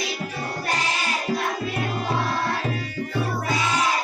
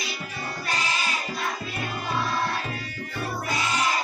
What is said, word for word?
To welcome you all. To welcome